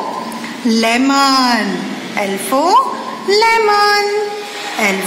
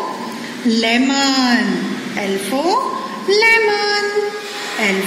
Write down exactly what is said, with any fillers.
lemon. L for lemon. L